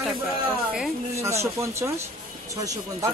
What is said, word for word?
টাকা। ওকে, সাতশো পঞ্চাশ, ছয়শো পঞ্চাশ।